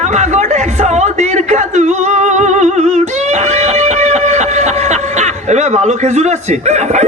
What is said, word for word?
আমাগো দেখছো দীর্ঘাদূর এবার ভালো খেজুর আছে।